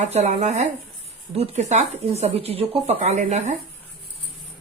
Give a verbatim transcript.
चलाना है, दूध के साथ इन सभी चीजों को पका लेना है।